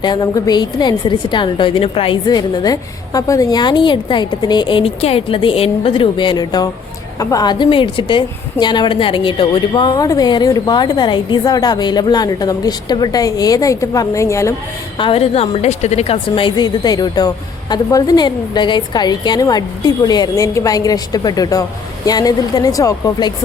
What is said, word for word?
നമുക്ക് വെയ്റ്റിനനുസരിച്ചിട്ടാണ് കേട്ടോ ഇതിന് പ്രൈസ് വരുന്നത്. അപ്പോൾ അത് ഞാൻ ഈ എടുത്ത ഐറ്റത്തിന് എനിക്കായിട്ടുള്ളത് എൺപത് രൂപയാണ് കേട്ടോ. അപ്പോൾ അത് മേടിച്ചിട്ട് ഞാൻ അവിടെ നിന്ന് ഇറങ്ങിയിട്ടോ. ഒരുപാട് വേറെ ഒരുപാട് വെറൈറ്റീസ് അവിടെ അവൈലബിൾ ആണ് കേട്ടോ. നമുക്ക് ഇഷ്ടപ്പെട്ട ഏത് ഐറ്റം പറഞ്ഞു കഴിഞ്ഞാലും അവരത് നമ്മുടെ ഇഷ്ടത്തിന് കസ്റ്റമൈസ് ചെയ്ത് തരും കേട്ടോ. അതുപോലെ തന്നെ ഗൈസ് കഴിക്കാനും അടിപൊളിയായിരുന്നു. എനിക്ക് ഭയങ്കര ഇഷ്ടപ്പെട്ടു കേട്ടോ. ഞാനിതിൽ തന്നെ ചോക്കോ ഫ്ലേക്സ്